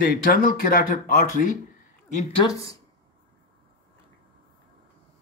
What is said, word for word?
The internal carotid artery enters